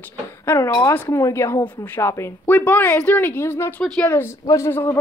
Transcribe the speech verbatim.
I don't know, ask him when we get home from shopping. Wait, Bonnie, is there any games on that Switch? Yeah, there's Legend of Zelda